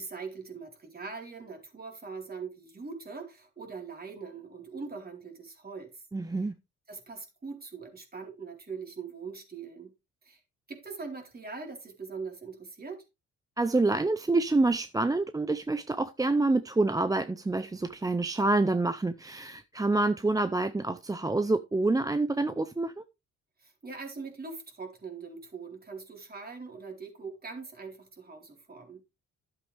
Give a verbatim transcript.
Recycelte Materialien, Naturfasern wie Jute oder Leinen und unbehandeltes Holz. Mhm. Das passt gut zu entspannten, natürlichen Wohnstilen. Gibt es ein Material, das dich besonders interessiert? Also Leinen finde ich schon mal spannend und ich möchte auch gern mal mit Ton arbeiten, zum Beispiel so kleine Schalen dann machen. Kann man Tonarbeiten auch zu Hause ohne einen Brennofen machen? Ja, also mit lufttrocknendem Ton kannst du Schalen oder Deko ganz einfach zu Hause formen.